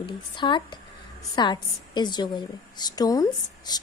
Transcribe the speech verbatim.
ষাট, ষাটস এস যোগ হয়ে যাবে, স্টোনস